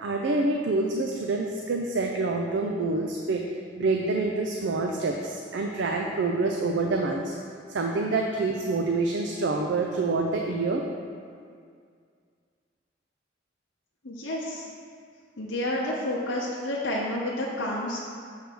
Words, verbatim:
Are there any tools where students can set long term goals, bre- break them into small steps, and track progress over the months? Something that keeps motivation stronger throughout the year? Yes, they are the focused the timer with the calms